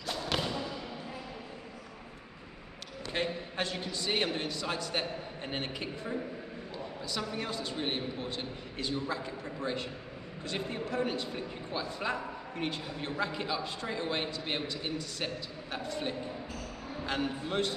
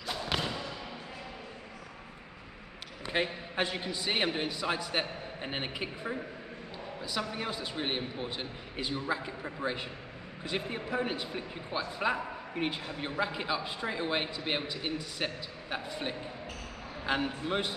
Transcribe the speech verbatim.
Okay, as you can see, I'm doing side step and then a kick through. But something else that's really important is your racket preparation. Because if the opponent's flicked you quite flat, you need to have your racket up straight away to be able to intercept that flick. And most